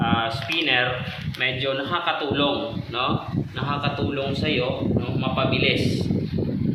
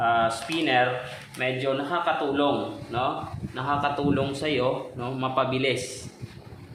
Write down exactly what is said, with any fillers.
uh, spinner, medyo nakakatulong, no? Nakakatulong sa iyo, no, mapabilis.